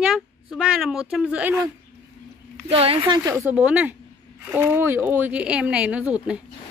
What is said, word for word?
nhá. Số ba là một trăm rưỡi luôn. Rồi em sang chậu số bốn này. Ôi ôi cái em này nó rụt này.